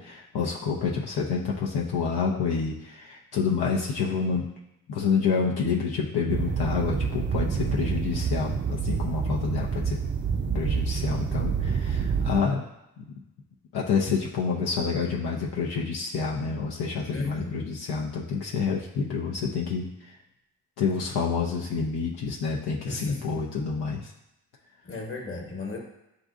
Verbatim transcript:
Nosso corpo é tipo setenta por cento água e tudo mais. Se tipo, não, você não tiver um equilíbrio, tipo, beber muita água, tipo, pode ser prejudicial. Assim como a falta dela pode ser prejudicial. Então, a, até ser tipo uma pessoa legal demais é prejudicial, né? Ou ser chata demais é prejudicial. Então tem que ser equilíbrio. Você tem que ter os famosos limites, né? Tem que se impor e tudo mais. É verdade, mano.